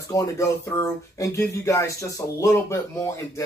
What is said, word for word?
going to go through and give you guys just a little bit more in depth.